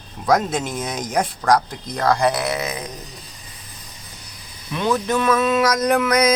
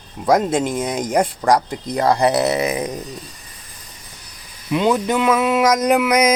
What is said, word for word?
वंदनीय यश प्राप्त किया है। मुद मंगल में